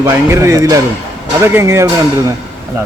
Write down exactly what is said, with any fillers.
ഭയങ്കര രീതിയിലായിരുന്നു. അതൊക്കെ എങ്ങനെയായിരുന്നു കണ്ടിരുന്നത്? അല്ല